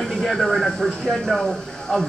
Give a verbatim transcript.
Together in a crescendo of